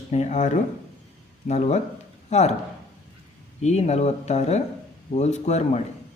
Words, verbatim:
ಆರು ನಲವತ್ತಾರು. ಈ ನಲವತ್ತಾರು ಹೋಲ್ ಸ್ಕ್ವೇರ್ ಮಾಡಿ